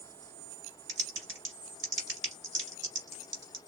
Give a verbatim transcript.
(no speech)